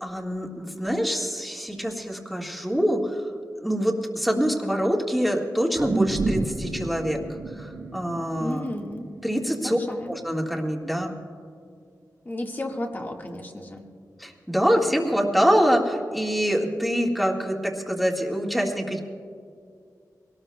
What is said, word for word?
А, н знаешь, с сейчас я скажу, ну, вот с одной сковородки точно больше тридцати человек. А, М. тридцать сорок Большая. можно накормить, да. Не всем хватало, конечно же. Да, всем хватало, и ты как, так сказать, участник